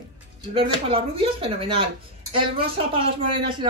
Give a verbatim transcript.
El verde para las rubias, fenomenal. El rosa para las morenas y las